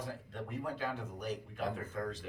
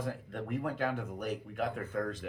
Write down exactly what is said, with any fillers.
that we went down to the lake, we got there Thursday.